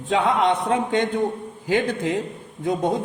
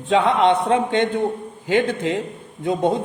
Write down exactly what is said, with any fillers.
जहाँ आश्रम के जो हेड थे, जो बहुत